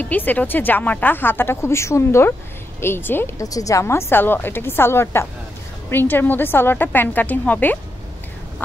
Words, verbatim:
Piece, এটা হচ্ছে জামাটা, হাতাটা খুবই সুন্দর। এই যে এটা হচ্ছে জামা, সালোয়ার, এটা কি সালোয়ারটা প্রিন্টের মধ্যে, সালোয়ারটা প্যান্ট কাটিং হবে।